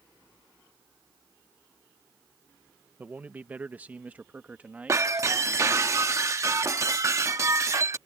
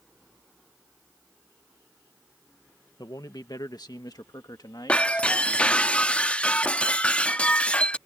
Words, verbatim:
But won't it be better to see Mister Perker tonight?